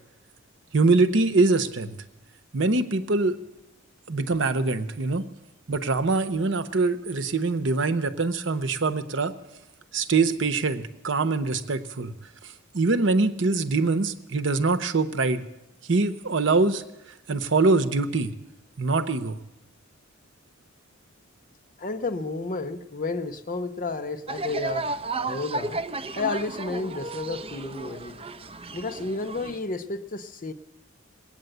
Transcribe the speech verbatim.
Humility is a strength. Many people become arrogant, you know, but Rama, even after receiving divine weapons from Vishwamitra, stays patient, calm, and respectful. Even when he kills demons, he does not show pride. He allows and follows duty, not ego. And the moment when Vishwamitra arrives at the uh, Ayodhya, I always imagine Dasratha's feeling over it. Because even though he respects the sage,